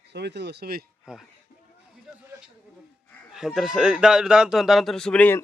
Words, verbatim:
ছবি তুলবো ছবি হ্যাঁ দাঁড়ান তো দাঁড়ান তো ছবি নেই